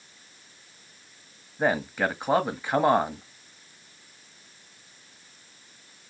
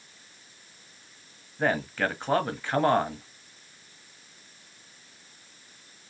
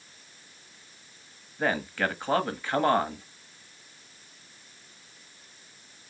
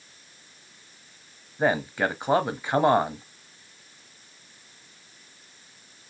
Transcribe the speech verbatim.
Then get a club and come on.